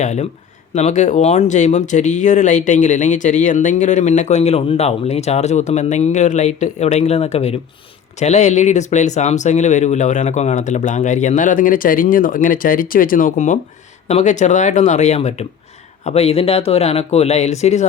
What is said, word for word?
ആയാലും നമുക്ക് ഓൺ ചെയ്യുമ്പം ചെറിയൊരു ലൈറ്റെങ്കിലും അല്ലെങ്കിൽ ചെറിയ എന്തെങ്കിലും ഒരു മിന്നക്കമെങ്കിലും ഉണ്ടാവും, അല്ലെങ്കിൽ ചാർജ് കുത്തുമ്പോൾ എന്തെങ്കിലും ഒരു ലൈറ്റ് എവിടെയെങ്കിലും നിന്നൊക്കെ വരും. ചില എൽ ഇ ഡി ഡിസ്പ്ലേയിൽ സാംസങ്ങിൽ വരില്ല, ഒരനക്കം കാണത്തില്ല, ബ്ലാങ്ക് ആയിരിക്കും. എന്നാലും അതിങ്ങനെ ചരിഞ്ഞ് ഇങ്ങനെ ചരിച്ച് വെച്ച് നോക്കുമ്പം നമുക്ക് ചെറുതായിട്ടൊന്ന് അറിയാൻ പറ്റും. അപ്പോൾ ഇതിൻ്റെ അകത്ത് ഒരു അനക്കവും ഇല്ല. L C D